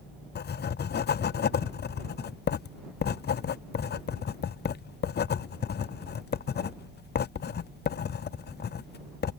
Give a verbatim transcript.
(no speech)